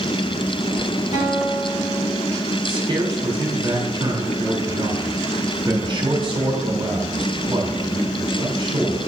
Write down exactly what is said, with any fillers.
Scarce was in that turn to build the gun. Then the short sword collapsed, clutched, for such short